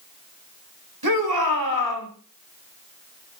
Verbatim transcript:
Hooah!